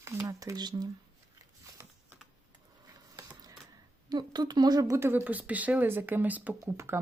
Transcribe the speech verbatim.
на тижні. Ну, тут, може бути, ви поспішили з якимись покупками.